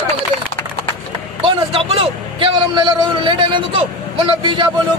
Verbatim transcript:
bonus డబ్బులు కేవలం నెల రోజులు లేట్ అయినందుకు మొన్న బీజాపూర్